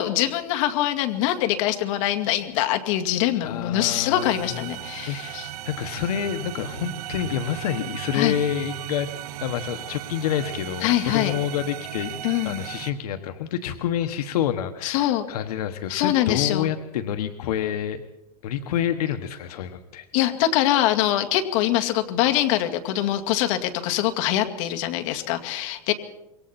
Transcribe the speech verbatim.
自分の母親になんで理解してもらえないんだっていうジレンマがものすごくありましたね。なんかそれなんか本当にいやまさにそれが、はい、あまあ直近じゃないですけど、はいはい、子供ができて、うん、あの思春期になったら本当に直面しそうな感じなんですけど、そうなんですよ。どうやって乗り越え乗り越えれるんですかね、そういうのって。いやだからあの結構今すごくバイリンガルで子供子育てとかすごく流行っているじゃないですか。で